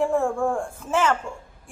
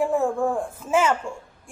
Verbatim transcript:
little uh, snapper.